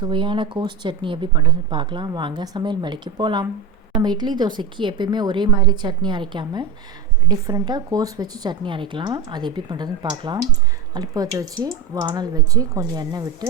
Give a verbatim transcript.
சுவையான கோஸ் சட்னி எப்படி பண்ணுறதுன்னு பார்க்கலாம் வாங்க. சமையல் மேலைக்கு போகலாம். நம்ம இட்லி தோசைக்கு எப்பயுமே ஒரே மாதிரி சட்னி அரைக்காமல் டிஃப்ரெண்ட்டாக கோஸ் வச்சு சட்னி அரைக்கலாம். அது எப்படி பண்ணுறதுன்னு பார்க்கலாம். அடுப்பத்தை வச்சு வானல் வச்சு கொஞ்சம் எண்ணெய் விட்டு